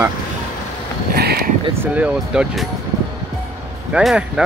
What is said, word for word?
It's a little dodgy. Nah, yeah, no.